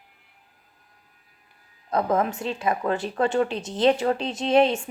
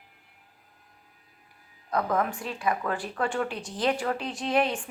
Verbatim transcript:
अब हम श्री ठाकुर जी को चोटी जी, ये चोटी जी है, इसमें